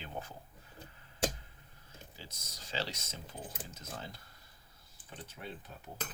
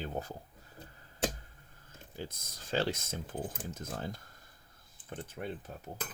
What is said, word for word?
waffle. It's fairly simple in design, but it's rated purple.